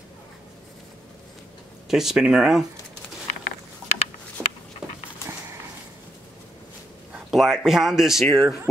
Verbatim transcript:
Okay, spin him around. Black behind this ear.